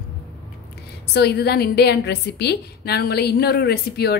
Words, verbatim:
So இதுதான் இன்டே and recipe. நான் உங்களை இன்னொரு ரெசிபியோட